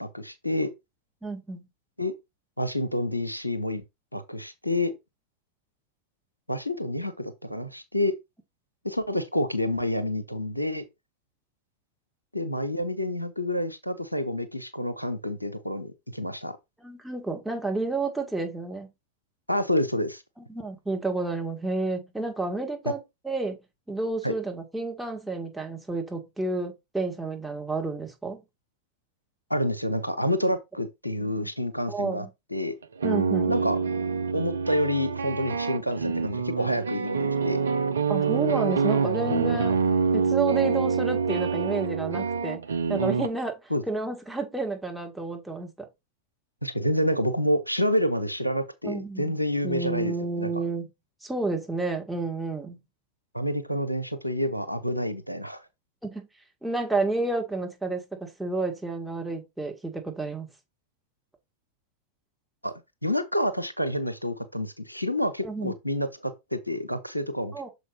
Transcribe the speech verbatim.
泊して、うんうん。で、ワシントン ディーシー もいっぱくして、ワシントンにはくだったかな、して、で、その後飛行機でマイアミに飛んで、で、マイアミでにはくぐらいした後、最後メキシコのカンクンっていうところに行きました。あカンクン。なんかリゾート地ですよね。あ、そうです、そうです。うん、聞いたことあります。へえ。え、なんかアメリカはって移動すい、はい。るとか、新幹線みたいな、そういう特急電車みたいなのがあるんですか？あるんですよ。なんかアムトラックっていう新幹線があはって、い。うんうん。なんか思ったより本当に新幹線って感じで結構早く移動できて、あ、そうなんです。なんか全然、鉄道で移動するっていうなんかイメージがなくて、なんかみんなそうです。車使ってんのかなと思ってました。確かに全然なんか僕も調べるまで知らなくうて、全然有名じゃないですよ。なんかん。へえ。そうですね。うんうん。アメリカの電車といえば危ないみたいな。なんかニューヨークの地下鉄とかすごい治安が悪いって聞いたことあります。あ、夜中は確かに変な人多かったんですけど、昼間は結うんうん。構みんな使ってて、学生とかも